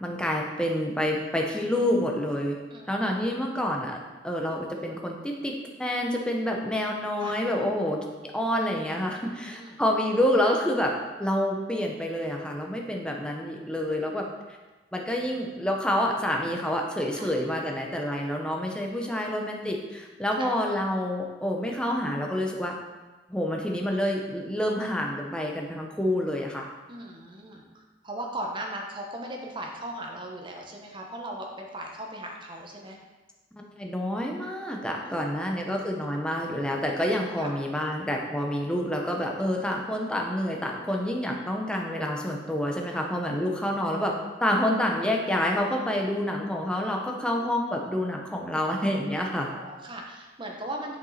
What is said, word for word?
มันกลายเป็นไป ไปที่ลูกหมดเลย อือฮทั้ง ๆ ที่เมื่อก่อนน่ะ เอ่อ เราจะเป็นคนที่ติดแฟน จะเป็นแบบแมวน้อคย่ะ แบบ โอ้โฮ ขี้อ้อน ไรเงี้ย ค่ะ อืม พอมีลูกแล้ว ก็คือแบบเราเปลี่ยนไปเลยอะค่ะ เราไม่เป็นแบบนั้นอีกเลย แล้วแบบมันก็ยิ่ง แล้วเขาอะ สามีเขาอะเฉย ๆ มาแต่ไหนแต่ไรแล้วเนาะ ไม่ใช่ผู้ชายโรแมนติก แล้วคพอ่ะ เรา โอ้ ไม่เข้าหา เราก็เลยรู้สึกว่า โอ้โฮ มัน ทีนี้มันเลย ร เริ่มห่างกันไปกันทั้งคู่เลยอะค่ะ อื้อฮือ เพราะว่าก่อนหน้านั้นเขาก็ไม่ได้เป็นฝ่ายเข้าหาเราอยู่แล้วใช่ไหมคะ? เพราะเราอะเป็นฝ่ายเข้าไปหาเขาใช่ไหม? ใช่ น้อยมากอะ ก่อนหน้าเนี้ยก็คือน้อยมากอยู่แล้ว แต่ก็ยังพอค่ะ มีบ้าง แต่พอมีลูกแล้วก็แบบ เออ ต่างคนต่างเหนื่อย ต่างคนยิ่งอยากต้องการเวลาส่วนตัว ใช่ไหมคะ พอเหมือนลูกเข้านอนแล้วแบบต่างคนต่างแยกย้าย เขาก็ไปดูหนังของเขา เราก็เข้าห้องแบบดูหนังของเรา อะไรอย่างเงี้ยค่ะ อ๋อ ค่ะ เหมือนกับว่ามัน